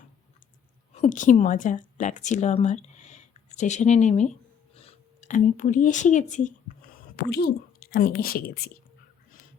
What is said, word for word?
কী মজা লাগছিল আমার। স্টেশনে নেমে আমি পুরী এসে গেছি, পুরী আমি এসে গেছি।